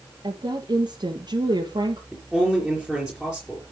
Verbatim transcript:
At that instant Julia Franklin... The only inference possible.